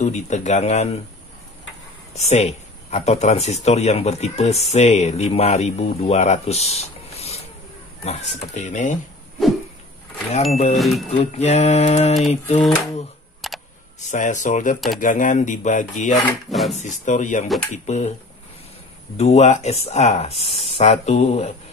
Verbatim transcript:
di tegangan C atau transistor yang bertipe C lima ribu dua ratus. Nah, seperti ini. Yang berikutnya itu saya solder tegangan di bagian transistor yang bertipe dua S A satu